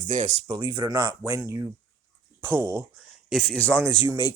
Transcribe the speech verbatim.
this, believe it or not, when you pull, if as long as you make